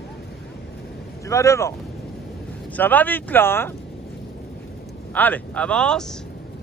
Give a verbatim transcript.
Tu vas devant. Ça va vite là, hein? Allez, avance.